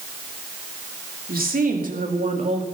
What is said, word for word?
You seem to have won all